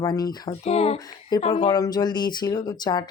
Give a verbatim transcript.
বানিয়ে খাও। তো এরপর গরম জল দিয়েছিল, তো চাটা